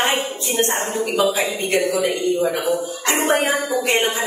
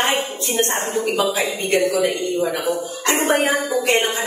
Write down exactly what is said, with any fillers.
Kahit sinasabi ng ibang kaibigan ko na iiwan ako, ano ba yan kung kailan ka